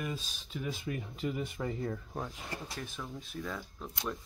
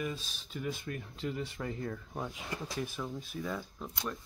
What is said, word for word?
this to this re to this right here. Watch. Okay, so let me see that real quick.